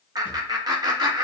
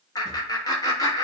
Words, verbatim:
(no speech)